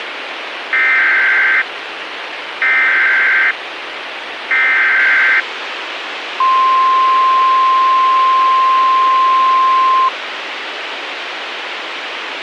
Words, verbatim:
(no speech)